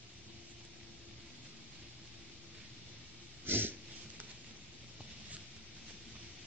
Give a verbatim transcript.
(no speech)